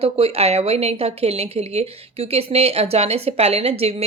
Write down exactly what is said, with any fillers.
तो कोई आया हुआ ही नहीं था खेलने के लिए, क्योंकि इसने जाने से पहले ना जिम में